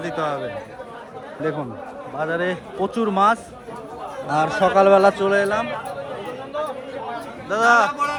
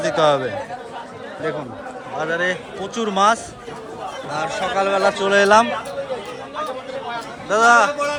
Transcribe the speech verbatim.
দিতে হবে। দেখুন বাজারে প্রচুর মাছ, আর সকালবেলা চলে এলাম। দাদা